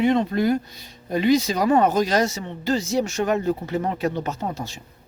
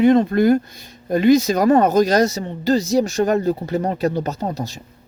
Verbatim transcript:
non plus. Lui, c'est vraiment un regret. C'est mon deuxième cheval de complément en cas de non partant. Attention.